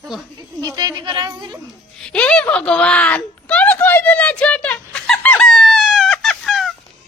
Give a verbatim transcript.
गीत भगवान कौन कही छुआटा